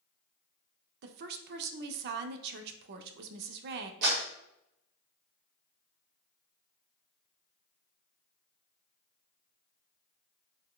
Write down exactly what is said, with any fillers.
The first person we saw on the church porch was Missus Ray.